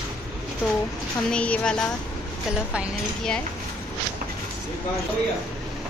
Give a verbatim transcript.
तो हमने ये वाला कलर फाइनल किया है।